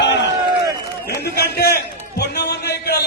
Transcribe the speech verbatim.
ఎందుకంటే పొన్నమన్న ఇక్కడ